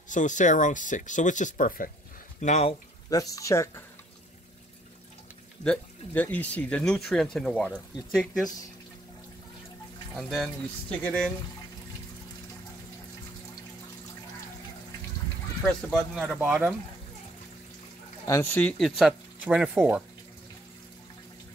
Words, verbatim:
So say around six. So which is perfect. Now let's check the, the E C, the nutrient in the water. You take this and then you stick it in. You press the button at the bottom and see it's at twenty-four.